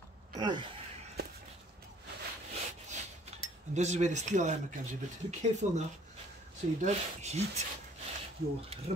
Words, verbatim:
And this is where the steel hammer comes in, but be careful now so you don't heat your rib